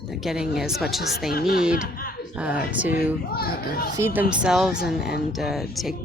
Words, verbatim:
getting as much as they need uh, to uh, feed themselves and, and uh, take